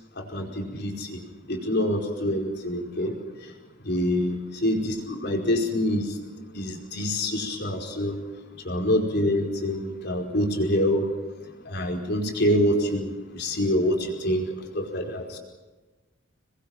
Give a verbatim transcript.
accountability. They do not want to do anything again. They say this my destiny is is this so so and so, so I'm not doing anything. You can go to hell. I don't care what you, you say or what you think and stuff like that.